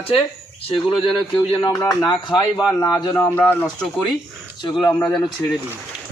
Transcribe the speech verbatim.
আছে সেগুলো যেন কেউ যেন আমরা না খাই বা না যেন আমরা নষ্ট করি, সেগুলো আমরা যেন ছেড়ে দিই।